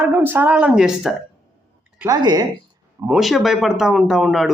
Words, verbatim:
మార్గం సరళం చేస్తారు. అట్లాగే మోషే భయపడతా ఉంటా ఉన్నాడు.